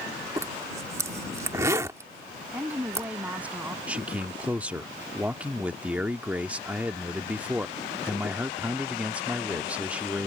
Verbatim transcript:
She came closer, walking with the airy grace I had noted before, and my heart pounded against my ribs as she raised